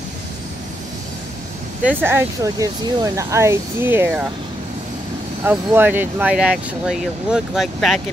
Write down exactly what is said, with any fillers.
This actually gives you an idea of what it might actually look like back in